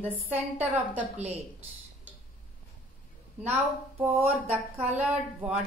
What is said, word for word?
the center of the plate. Now pour the colored water